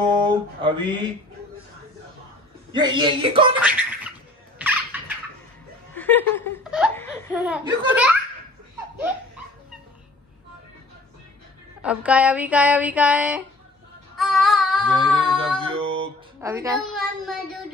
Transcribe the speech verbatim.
अभी ये ये ये कौन है? ये कौन है? अब का है? अभी का है? अभी का है? अभी का है?